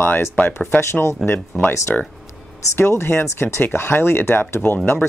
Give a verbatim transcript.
by a professional nib meister. Skilled hands can take a highly adaptable number